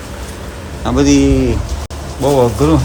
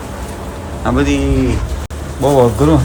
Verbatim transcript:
આ બધી બહુ અઘરું